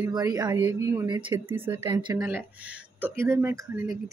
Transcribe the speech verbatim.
बारी आ जाएगी, उन्हें छेती से टेंशन ना ले। तो इधर मैं खाने लगी थी